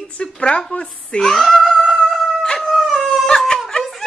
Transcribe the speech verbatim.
Pra você.